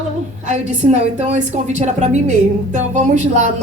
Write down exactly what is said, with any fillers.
Aí eu disse, não, então esse convite era para mim mesmo. Então vamos lá.